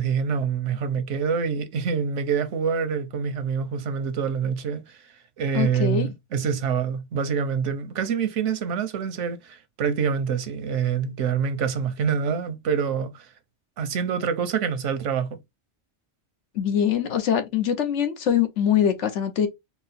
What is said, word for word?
Dije, no, mejor me quedo y, y me quedé a jugar con mis amigos justamente toda la noche Ok. eh, ese sábado. Básicamente, casi mis fines de semana suelen ser prácticamente así, eh, quedarme en casa más que nada, pero haciendo otra cosa que no sea el trabajo. Bien, o sea, yo también soy muy de casa, no te